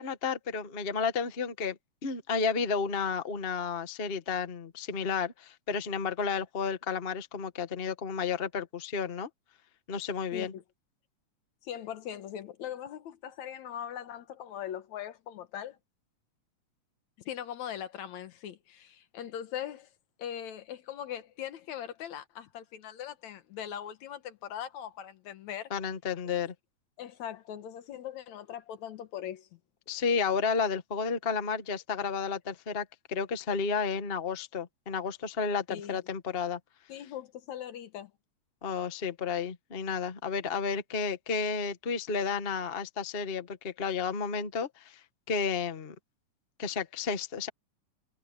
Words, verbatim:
notar, pero me llama la atención que haya habido una, una serie tan similar, pero sin embargo la del juego del calamar es como que ha tenido como mayor repercusión, ¿no? No sé muy bien. cien por ciento, cien por ciento. Lo que pasa es que esta serie no habla tanto como de los juegos como tal, sino como de la trama en sí. Entonces, eh, es como que tienes que vértela hasta el final de la, de la última temporada como para entender. Para entender. Exacto, entonces siento que no atrapó tanto por eso. Sí, ahora la del juego del calamar ya está grabada la tercera, que creo que salía en agosto. En agosto sale la tercera sí. temporada. Sí, justo sale ahorita. Oh, sí, por ahí. Y nada, a ver, a ver qué, qué twist le dan a, a esta serie, porque claro, llega un momento que, que se, se, se